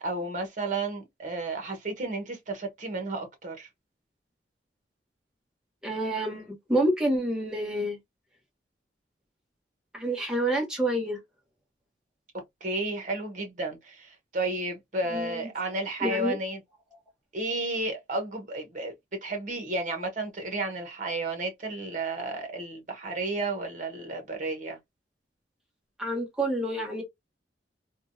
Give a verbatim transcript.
أو مثلًا آآ حسيتِ إن أنتِ استفدتِ منها أكتر؟ آمم، ممكن عن الحيوانات شوية. أوكي، حلو جدًا. طيب إمم، عن يعني الحيوانات، إيه أكب ب بتحبي يعني عامةً تقري عن الحيوانات ال البحرية والّا البرية؟ عن كُلّه يعني.